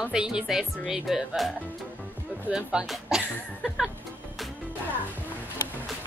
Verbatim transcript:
I'm thinking he says it's really good, but we couldn't find it.